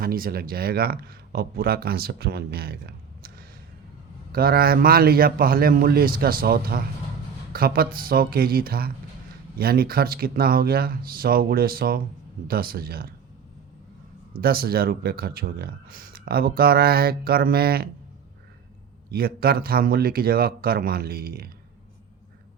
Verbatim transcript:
आसानी से लग जाएगा और पूरा कॉन्सेप्ट समझ में आएगा। कह रहा है मान लीजिए पहले मूल्य इसका सौ था, खपत सौ केजी था, यानी खर्च कितना हो गया, सौ गुणे सौ दस हज़ार दस हज़ार रुपये खर्च हो गया। अब कह रहा है कर में, ये कर था, मूल्य की जगह कर मान लीजिए,